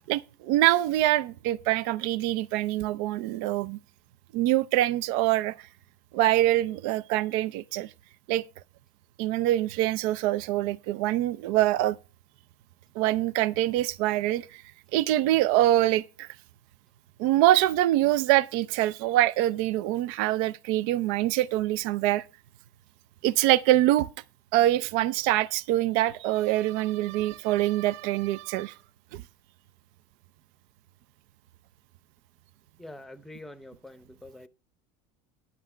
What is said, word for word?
Like now we are depend, completely depending upon the new trends or viral uh, content itself. Like even the influencers also, like one uh, one content is viral, it will be uh, like most of them use that itself. Why uh, they don't have that creative mindset only somewhere. It's like a loop. Uh, if one starts doing that, uh, everyone will be following that trend itself. Yeah, I agree on your point because I